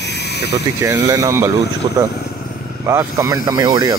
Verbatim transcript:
Ito ti channel ng Baluch ko ta. Bahas comment na may uli